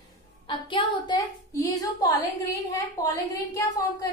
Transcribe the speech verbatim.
अब क्या होता है, ये जो पॉलन ग्रेन है, पॉलन ग्रेन क्या फॉर्म कर